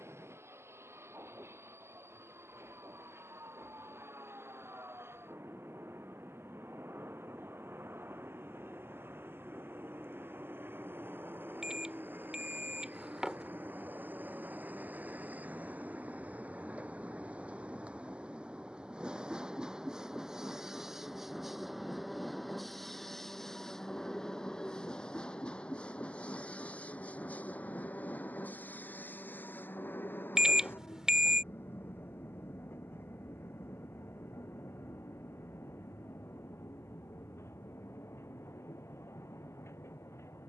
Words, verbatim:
(no speech)